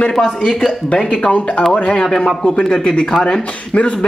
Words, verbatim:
मेरे पास एक bank account और है, यहाँ पे हम आपको ओपन करके दिखा रहे हैं। मेरे उस